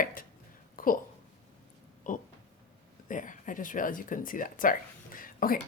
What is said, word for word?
Right. Cool. Oh, there. I just realized you couldn't see that. Sorry. Okay.